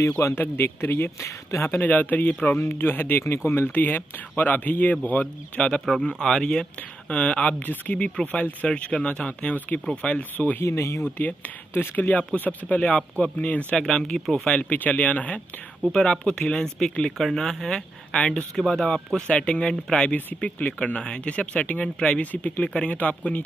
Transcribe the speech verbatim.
Video को अंत तक देखते रहिए। तो यहाँ पे ना ज़्यादातर ये प्रॉब्लम जो है देखने को मिलती है और अभी ये बहुत ज़्यादा प्रॉब्लम आ रही है। आप जिसकी भी प्रोफाइल सर्च करना चाहते हैं उसकी प्रोफाइल शो ही नहीं होती है। तो इसके लिए आपको सबसे पहले आपको अपने इंस्टाग्राम की प्रोफाइल पे चले आना है। ऊपर आपको थ्री लाइन्स पे क्लिक करना है एंड उसके बाद आपको सेटिंग एंड प्राइवेसी पे क्लिक करना है। जैसे आप सेटिंग एंड प्राइवेसी पे क्लिक करेंगे तो आपको नीचे